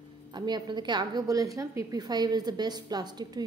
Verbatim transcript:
আমি আপনাদেরকে আগেও বলেছিলাম পিপি five is the best plastic two